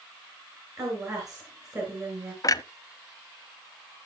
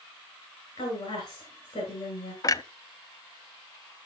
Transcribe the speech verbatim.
"Alas!" said the young man.